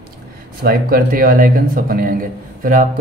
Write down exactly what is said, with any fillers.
Swipe करते ही all icon open आएंगे। फिर आपको